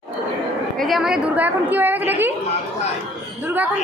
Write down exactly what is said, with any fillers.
এই যে আমাদের দুর্গা এখন কি হয়ে গেছে দেখি, দুর্গা এখন